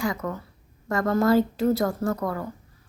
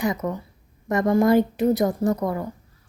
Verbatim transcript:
থাকো, বাবা মার একটু যত্ন করো।